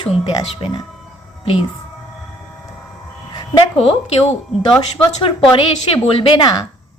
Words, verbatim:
শুনতে আসবে না, প্লিজ। দেখো, কেউ দশ বছর পরে এসে বলবে না